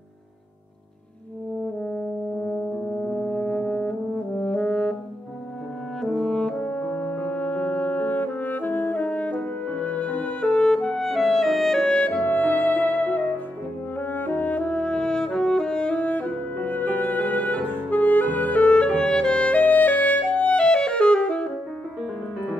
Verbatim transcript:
(no speech)